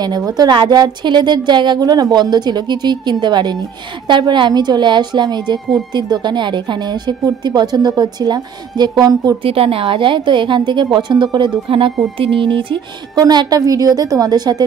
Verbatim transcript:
নেব। তো রাজার ছেলেদের জায়গাগুলো না বন্ধ ছিল, কিছুই কিনতে পারিনি। তারপরে আমি চলে আসলাম এই যে কুর্তির দোকানে, আর এখানে এসে কুর্তি পছন্দ করছিলাম যে কোন কুর্তিটা নেওয়া যায়। তো এখান থেকে পছন্দ করে দুখানা কুর্তি নিয়ে নিয়েছি। কোনো একটা ভিডিওতে তোমাদের সাথে